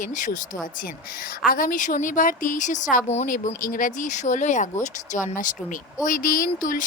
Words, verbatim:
সুস্থ আছেন। আগামী শনিবার তেইশে শ্রাবণ এবং ইংরাজি ষোলোই আগস্ট জন্মাষ্টমী। ওই দিন তুলসী